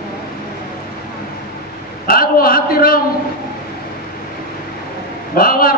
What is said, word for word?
आज वो हाथीराम बाबा